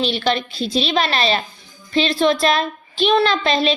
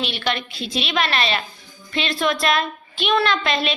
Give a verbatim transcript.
मिलकर खिचड़ी बनाया। फिर सोचा क्यों ना पहले